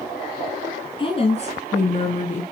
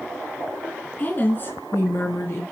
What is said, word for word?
Heavens, we murmured